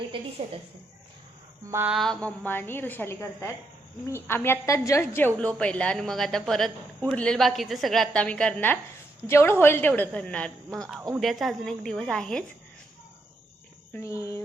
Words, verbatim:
इथे दिसत असेल मा मम्मा आणि ऋषाली करतायत। मी आम्ही आत्ता जस्ट जेवलो पहिला आणि मग आता परत उरलेलं बाकीचं सगळं आत्ता आम्ही करणार, जेवढं होईल तेवढं करणार। मग उद्याचा अजून एक दिवस आहेच आणि